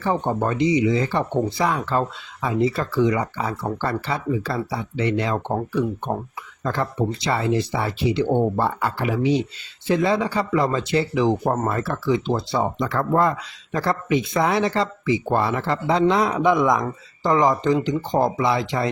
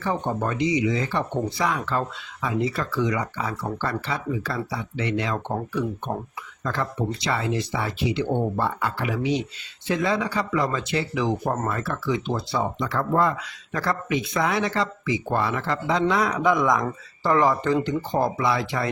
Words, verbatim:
เข้ากับบอดี้หรือให้เข้าโครงสร้างเขาอันนี้ก็คือหลักการของการคัดหรือการตัดในแนวของกึ่งของนะครับผมชายในสไตล์ เค ที โอ บะ Academy เสร็จแล้วนะครับเรามาเช็คดูความหมายก็คือตรวจสอบนะครับว่านะครับปีกซ้ายนะครับปีกขวานะครับด้านหน้าด้านหลังตลอดจนถึงขอบปลายชาย